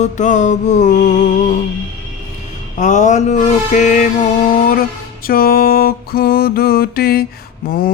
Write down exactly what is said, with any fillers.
তবু আলোকে মোর চক্ষু দুটি